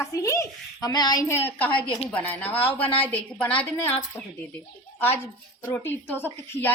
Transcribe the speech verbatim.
ही हमें आई है कहा गेहूं बनाना आओ बना दे बना देने आज कह दे दे आज रोटी तो सबको खिया